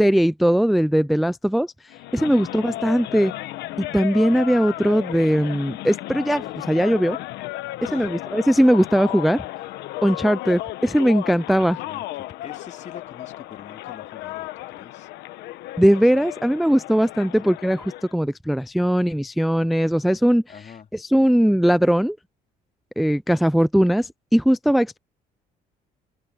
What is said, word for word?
serie y todo, del de The Last of Us, ese me gustó bastante. Y también había otro de... mm, es- pero ya, o sea, ya llovió. Ese me gustaba, ese sí me gustaba jugar. Uncharted, ese me encantaba. Uncharted. Ese sí lo conozco, pero nunca lo he jugado, ¿tú crees? De veras, a mí me gustó bastante porque era justo como de exploración y misiones. O sea, es un, Ajá. es un ladrón, eh, cazafortunas, y justo va